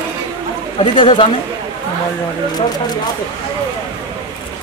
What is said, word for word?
Aditya sir सामने